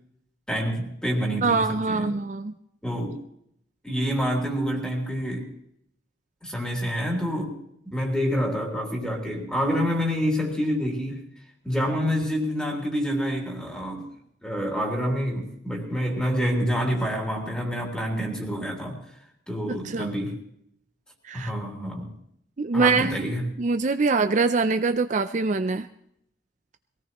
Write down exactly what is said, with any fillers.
Time पे बनी थी ये हाँ सब हाँ चीजें। हाँ। तो ये इमारतें मुगल टाइम के समय से हैं। तो मैं देख रहा था काफी जाके आगरा में, मैंने ये सब चीजें देखी। जामा मस्जिद नाम की भी जगह है एक अ, अ, आगरा में, बट मैं इतना जा, जा नहीं पाया वहां पे ना, मेरा प्लान कैंसिल हो गया था तो अच्छा। तभी। हाँ हाँ। मैं आप बताइए। मुझे भी आगरा जाने का तो काफी मन है।